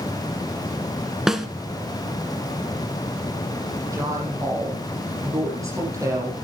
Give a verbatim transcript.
John Paul Gordon's Hotel